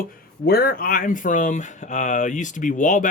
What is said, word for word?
where I'm from uh, used to be Wabash.